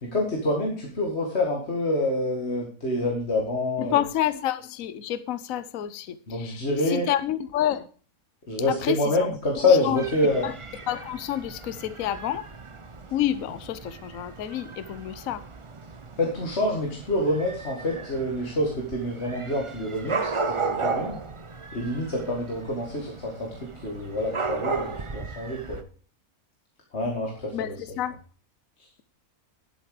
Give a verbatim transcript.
Mais comme tu es toi-même, tu peux refaire un peu euh, tes amis J'ai d'avant. euh. pensé à ça aussi. J'ai pensé à ça aussi. Donc je Si dirais, t'arrives, ouais. je resterai Après, si ça moi-même, comme ça ça, et je change refais. et euh, toi, tu n'es pas conscient de ce que c'était avant, oui, bah, en soi, ça changera ta vie. Et vaut mieux ça. En fait, tout change, mais tu peux remettre en fait euh, les choses que tu aimais vraiment bien, tu les remets, c'est toi-même. Et limite, ça te permet de recommencer sur certains trucs euh, voilà, que tu as et tu peux en changer quoi. Ouais, non, je Ben, préférerais c'est ça. ça.